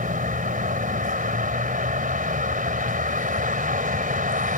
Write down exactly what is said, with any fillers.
(no speech)